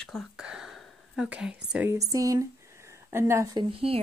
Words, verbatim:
clock. Okay, so you've seen enough in here.